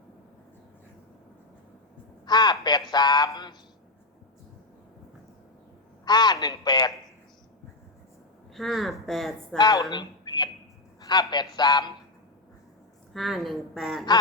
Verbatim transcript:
ห้าแปดสามห้าหนึ่งแปดห้าแปดสามเก้าหนึ่งแปดห้าแปดสามห้าหนึ่งแปด